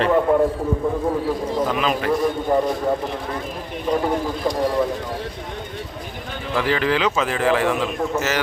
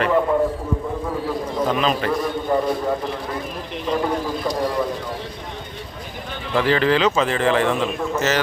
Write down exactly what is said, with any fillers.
సన్నంటాయి పదిహేడు వేలు పదిహేడు వేల ఐదు వందలు.